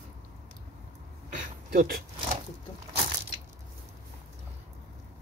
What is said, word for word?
Tut. Tuttum.